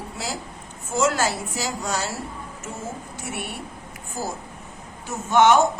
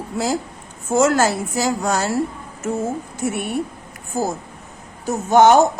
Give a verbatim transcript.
में four lines हैं, one two three four. तो वाव